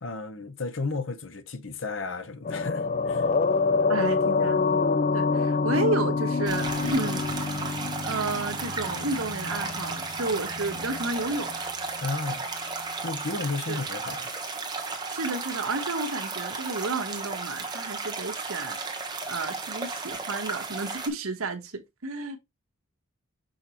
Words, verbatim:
嗯，在周末会组织踢比赛啊什么的。哎，听起来很好。对，我也有就是，嗯，呃，这种运动类的爱好，就我是比较喜欢游泳。啊，就游泳对身体很好。是的，是的，而且我感觉这个有氧运动嘛，它还是得选呃自己喜欢的，才能坚持下去。